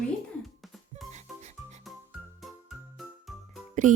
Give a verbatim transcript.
Чуєте?